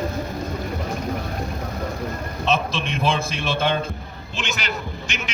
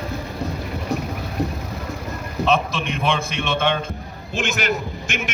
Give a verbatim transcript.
আত্মনির্ভরশীলতার পুলিশের তিনটি